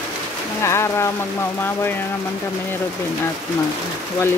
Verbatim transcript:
Mga araw, magmamawar na naman kami ni Robin at magwali